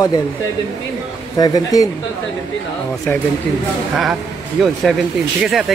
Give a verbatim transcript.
Model? seventeen. seventeen? seventeen, oh. Oh, seventeen. Ha? Yun, seventeen. Sige, sir.